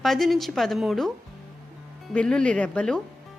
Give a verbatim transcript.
పది నుంచి పదమూడు వెల్లుల్లి రెబ్బలు,